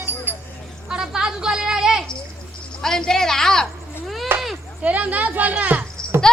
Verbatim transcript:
அட பாத்து சொல்லுடா டேய். அவன் தெரியாதா? ம் தெரியாம தான் சொல்றேன்.